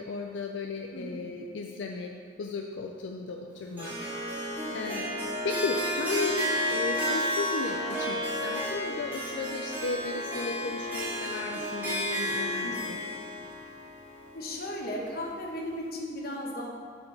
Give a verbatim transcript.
Orada böyle, eee, izlemek, huzur koltuğunda oturmak. Eee, peki kahveyi, eee, sessiz mi içmek istersin ya da o sırada, işte, birisiyle konuşmayı sever misin? Böyle bir huyun var mı senin? E, şöyle, kahve benim için biraz daha